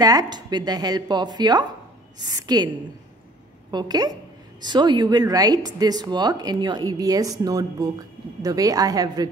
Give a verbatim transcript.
that with the help of your skin. Okay, so you will write this work in your E V S notebook the way I have written.